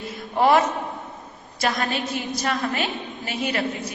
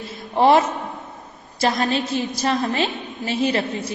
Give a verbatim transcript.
और चाहने की इच्छा हमें नहीं रखनी चाहिए।